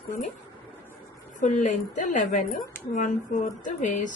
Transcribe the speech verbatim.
Full length eleven, one fourth waste.